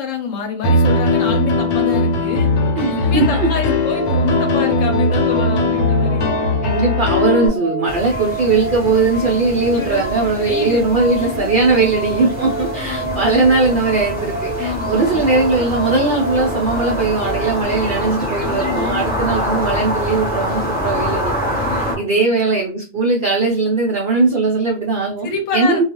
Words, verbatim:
தராங்க மாறி, மாறி சொல்றாங்க. நாலுமே தப்பா தான் இருக்கு. இதுவுமே தப்பா இருக்கும். இது ரொம்ப தப்பா இருக்கு அப்படின்னு தான் சொல்லலாம் அப்படின்ற மாரி இருக்கு. கண்டிப்பா. அவரு சு மழை கொட்டி வெளுக்க போகுதுன்னு சொல்லி லீவ் விட்டுறாங்க. அப்புறம் லீவ் விடும்போது வீட்ல சரியான வெயில் அடிக்கும். பல நாள் இந்த மாரி ஆயிருந்திருக்கு. ஒரு சில நேரங்கள்ல முதல் நாள் ஃபுல்லா செம்ம மழை பெய்யும். அன்னைக்கெல்லாம் மழையில நனைஞ்சுட்டு போயிட்டு வருவோம். அடுத்த நாள் வந்து மழைன்ட்டு லீவ் விட்டுருவாங்க. சூப்பரா வெயில் அடிக்கும். இதே வேலை எனக்கு ஸ்கூலு, காலேஜ்லேருந்து இது ரமணன் சொல்ல சொல்ல இப்படிதான் ஆகும். சிரிப்பா தான் என் இருக்கும்.